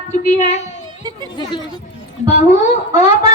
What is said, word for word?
चुकी है। बहू ओ